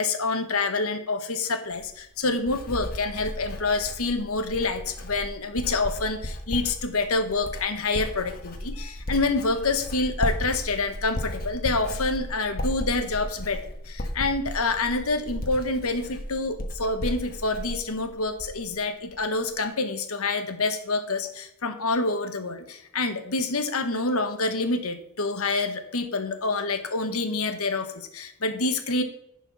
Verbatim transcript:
Less on travel and office supplies. So remote work can help employees feel more relaxed when which often leads to better work and higher productivity. And when workers feel uh, trusted and comfortable, they often uh, do their jobs better. And uh, another important benefit to for benefit for these remote works is that it allows companies to hire the best workers from all over the world, and business are no longer limited to hire people or like only near their office, but these create